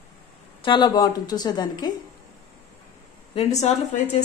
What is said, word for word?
చాలా బాగుంటుంది చూసేదానికి. రెండు సార్లు ఫ్రై చేసి